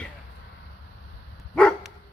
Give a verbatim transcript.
(no speech)